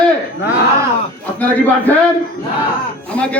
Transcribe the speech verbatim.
না আপনারা কি পারছেন? আমাকে